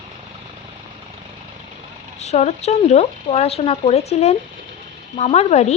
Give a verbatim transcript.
শরৎচন্দ্র পড়াশোনা করেছিলেন মামার বাড়ি